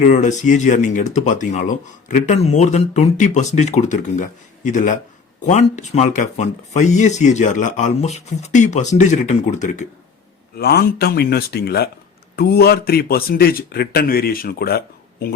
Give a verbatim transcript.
இதோட சிஏஜிஆர் நீங்க எடுத்து பாத்தீங்கன்னாலும் ரிட்டர்ன் மோர் தென் டுவெண்ட்டி பர்சன்டேஜ் கொடுத்துருக்குங்க. இதுல quant small cap fund five year சிஏஜிஆர்ல almost fifty percentage return கொடுத்துருக்கு. Long term இன்வெஸ்டிங்ல two R three percentage return variation கூட